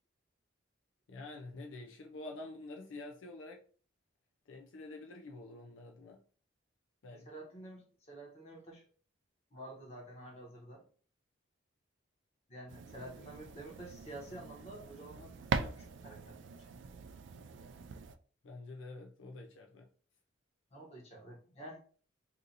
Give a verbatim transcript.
Yani ne değişir? Bu adam bunları siyasi olarak temsil edebilir gibi olur onlar adına. Belki. Selahattin Demir, Selahattin Demirtaş vardı zaten halihazırda. Yani Selahattin Demir, Demirtaş siyasi anlamda Öcalan'dan yapmış bir karakter bence. Bence de evet. O da içeride. Ha, o da içeride. Yani